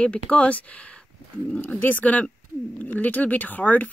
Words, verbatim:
because this gonna little bit hard